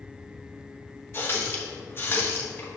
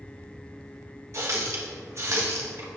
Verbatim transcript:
(no speech)